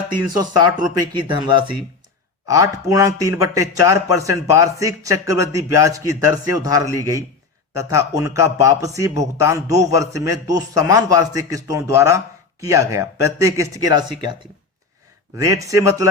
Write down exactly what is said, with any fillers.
तीन सौ साठ रुपए की धनराशि आठ पूर्णांक तीन बट्टे चार परसेंट वार्षिक चक्रवृद्धि ब्याज की दर से उधार ली गई तथा उनका वापसी भुगतान दो वर्ष में दो समान वार्षिक किस्तों द्वारा किया गया। प्रत्येक किस्त की राशि क्या थी? रेट से मतलब